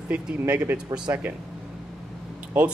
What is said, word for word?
fifty megabits per second.